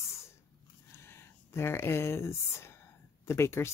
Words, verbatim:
There is the Baker's